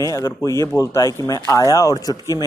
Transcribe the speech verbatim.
अगर कोई ये बोलता है कि मैं आया और चुटकी में